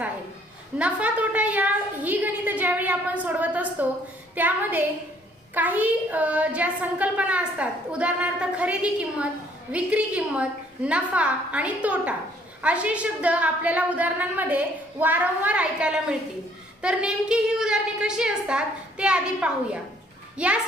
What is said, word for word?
आहे. नफा तोटा या ही गणित ज्यावेळी आपण सोडवत असतो त्यामध्ये काही ज्या संकल्पना असतात, उदाहरणार्थ खरेदी किंमत, विक्री किंमत, नफा आणि तोटा असे शब्द आपल्याला उदाहरणांमध्ये वारंवार ऐकायला मिळतील. तर नेमकी ही उदाहरणे कशी असतात ते आधी पाहूया. या